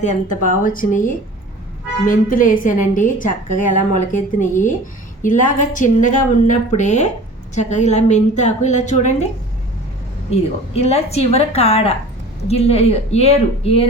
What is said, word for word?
ఎంత బాగా వచ్చినాయి. మెంతులు వేసానండి, చక్కగా ఎలా మొలకెత్తినాయి. ఇలాగ చిన్నగా ఉన్నప్పుడే చక్కగా ఇలా మెంతాకు ఇలా చూడండి, ఇదిగో ఇలా చివర కాడ గిల్లె ఏరు ఏరు